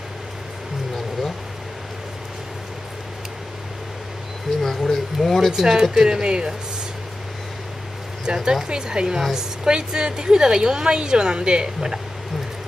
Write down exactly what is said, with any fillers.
なのが今俺猛烈に事故ってる。じゃあアタックフェイズ入ります。こいつ手札がよんまい以上なんで、ほら